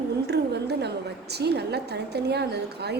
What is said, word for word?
ஒன்று வந்து நம்ம வச்சு நல்லா தனித்தனியாக அந்த காய்